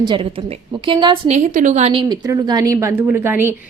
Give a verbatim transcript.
జరుగుతుంది. ముఖ్యంగా స్నేహితులు కానీ, మిత్రులు కానీ, బంధువులు కానీ